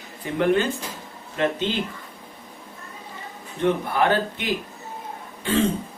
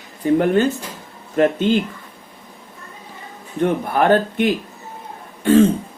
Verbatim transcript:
Symbol means प्रतीक। जो भारत की